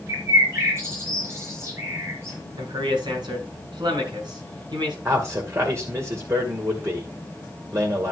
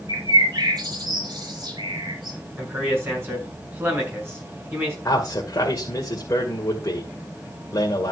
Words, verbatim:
Icarius answered, Telemachus, you may... How surprised Missus Burden would be. Lena laughed.